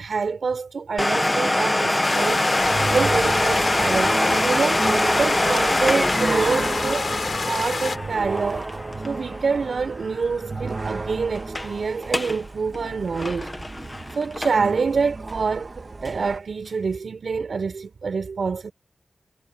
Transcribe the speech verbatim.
help us to understand our history in a deeper way. You know, after success, growth is a part of career, so we can learn new skill, gain experience, and improve our knowledge. So challenge at work uh, teach discipline, a, res- a responsibility